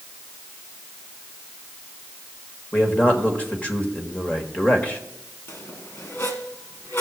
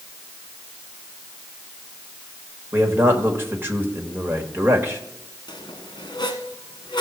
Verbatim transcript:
We have not looked for truth in the right direction.